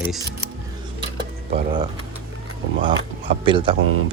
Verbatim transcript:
guys para ma-appeal ta kung